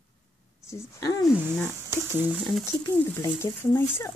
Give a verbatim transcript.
Says, I'm not picking, I'm keeping the blanket for myself.